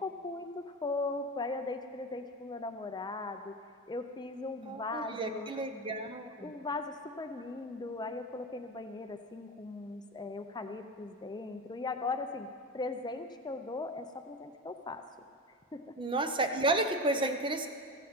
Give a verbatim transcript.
ficou muito fofo. Aí eu dei de presente pro meu namorado. Eu fiz um vaso. Olha, que legal. Um vaso super lindo. Aí eu coloquei no banheiro, assim, com uns é, eucaliptos dentro. E agora, assim, presente que eu dou é só presente que eu faço. Nossa, e olha que coisa interessante.